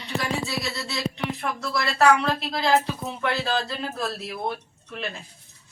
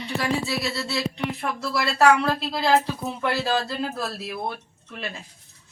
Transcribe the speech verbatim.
একটুখানি জেগে যদি একটু শব্দ করে তা আমরা কি করি, আর একটু ঘুম পাড়িয়ে দেওয়ার জন্য দোল দিয়ে ও তুলে নেয়।